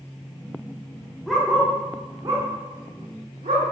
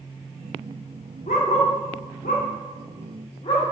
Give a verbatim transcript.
(no speech)